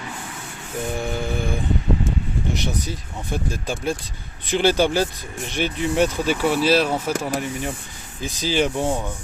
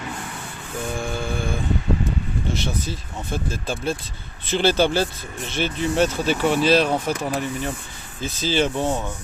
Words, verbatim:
euh, de châssis. En fait, les tablettes, sur les tablettes, j'ai dû mettre des cornières en fait en aluminium. Ici, bon.